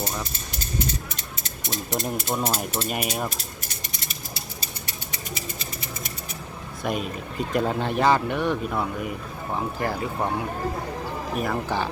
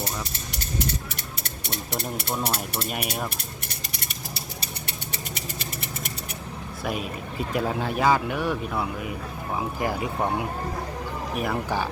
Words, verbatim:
ครับปุ่นตัวหนึ่งตัวหน่อยตัวใหญ่ครับใส่พิจารณาญาณเด้อพี่น้องเลยของแท้หรือของอีหยังกะ